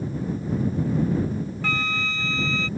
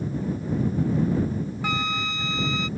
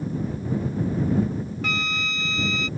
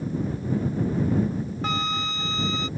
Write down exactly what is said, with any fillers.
(no speech)